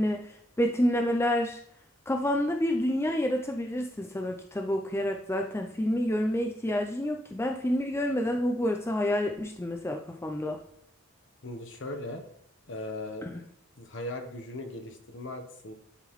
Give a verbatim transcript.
betimlemeler, kafanda bir dünya yaratabilirsin sen o kitabı okuyarak zaten. Filmi görmeye ihtiyacın yok ki. Ben filmi görmeden Hogwarts'ı hayal etmiştim mesela kafamda. Şimdi şöyle, e, hayal gücünü geliştirme açısından